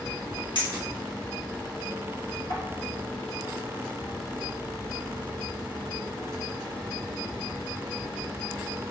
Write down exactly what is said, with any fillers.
(no speech)